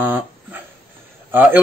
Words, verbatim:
Uh, uh, it